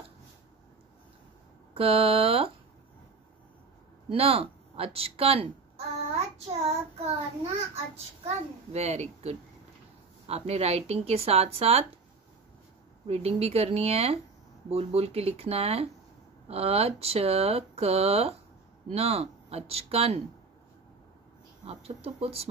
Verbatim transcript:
क न अचकन अचकन अचकन। Very good. आपने राइटिंग के साथ साथ रीडिंग भी करनी है, बोल बोल के लिखना है। अचकन अचकन। आप सब तो बहुत